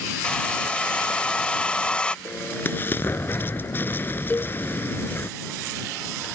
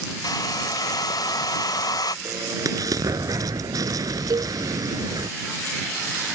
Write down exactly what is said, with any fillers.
(no speech)